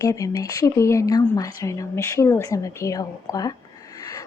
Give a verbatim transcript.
ခဲ့ပေမဲ့ရှိပြီးရဲ့နောက်မှာဆိုရင်တော့မရှိလို့အဆင်မပြေတော့ဘူးကွာ